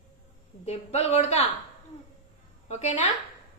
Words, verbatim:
దెబ్బలు కొడతా, ఓకేనా?